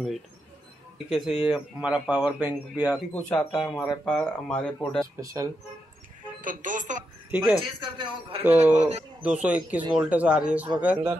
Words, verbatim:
तरीके से ये हमारा पावर बैंक भी आती कुछ आता है हमारे पास हमारे प्रोडक्ट स्पेशल। तो दोस्तों ठीक है, तो दो सौ इक्कीस वोल्टेज आ रही है इस वक्त अंदर।